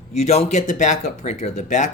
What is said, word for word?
You don't get the backup printer. The backup